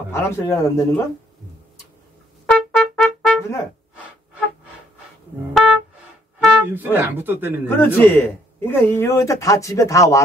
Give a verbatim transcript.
바람 소리가 난다는 건 그냥 음. 입술이 안 붙었다는 얘기죠? 그렇지. 그러니까 이거 다 집에 다 와.